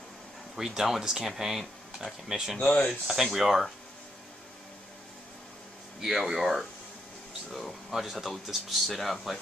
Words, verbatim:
Are we done with this campaign? Okay, mission? Nice. I think we are. Yeah, we are. So, I'll just have to let this sit out and play